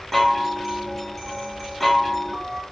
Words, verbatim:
(no speech)